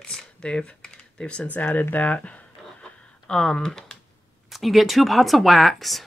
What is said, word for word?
They've they've since added that. Um, you get two pots of wax.